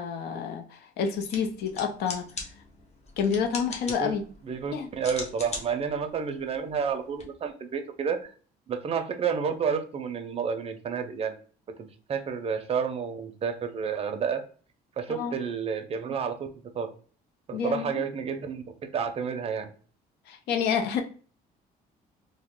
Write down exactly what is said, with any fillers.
السوسيس يتقطع، كان بيبقى طعمه حلو قوي. بيكون جميل قوي بصراحه، مع اننا مثلا مش بنعملها على طول مثلا في البيت وكده. بس انا على فكره انا برضو عرفته من الم- من الفنادق يعني. كنت بسافر شرم ومسافر غردقه، فشفت اه اللي بيعملوها على طول في الفطار، فبصراحه بيعمل عجبتني جدا وكنت اعتمدها يعني. يعني